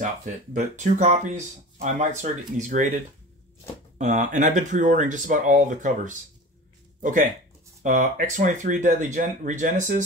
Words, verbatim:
outfit. But two copies. I might start getting these graded. Uh, and I've been pre-ordering just about all of the covers. Okay. Uh, X twenty-three Deadly Gen Regenesis.